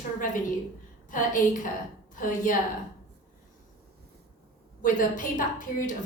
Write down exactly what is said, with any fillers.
revenue per acre per year, with a payback period of